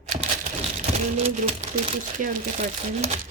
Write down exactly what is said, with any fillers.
उन्होंने group to कुछ किया उनके पर्सन